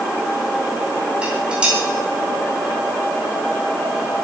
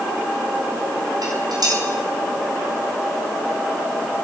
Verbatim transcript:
(no speech)